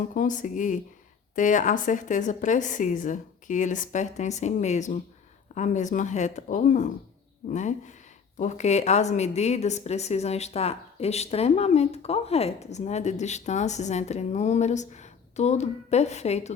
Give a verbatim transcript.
conseguir ter a certeza precisa que eles pertencem mesmo à mesma reta ou não, né? Porque as medidas precisam estar extremamente corretas, né? De distâncias entre números, tudo perfeito